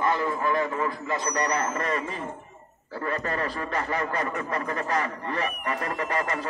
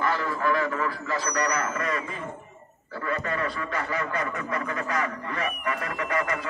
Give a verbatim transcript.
paling oleh nomor sebelas saudara Remy. Kedua Toro sudah lakukan umpan ke depan. Ya, Pater kebawahkan